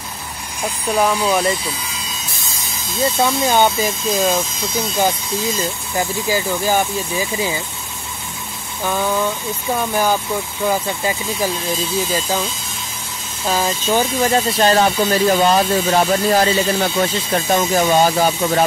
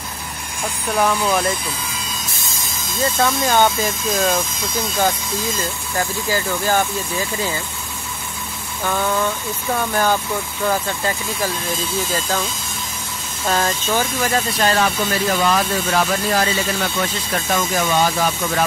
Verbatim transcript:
अस्सलामुअलैकुम। ये सामने आप एक फुटिंग का स्टील फैब्रिकेट हो गया, आप ये देख रहे हैं। आ, इसका मैं आपको थोड़ा सा टेक्निकल रिव्यू देता हूँ। शोर की वजह से शायद आपको मेरी आवाज़ बराबर नहीं आ रही, लेकिन मैं कोशिश करता हूँ कि आवाज़ आपको बराबर